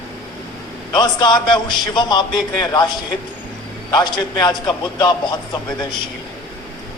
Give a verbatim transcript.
नमस्कार, मैं हूं शिवम, आप देख रहे हैं राष्ट्रहित। राष्ट्रहित में आज का मुद्दा बहुत संवेदनशील है।